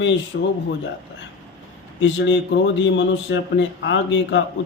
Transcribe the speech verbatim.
में शोभ हो जाता है। इसलिए क्रोधी मनुष्य अपने आगे का